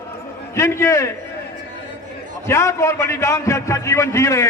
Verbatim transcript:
जिनके त्याग और बलिदान से अच्छा जीवन जी रहे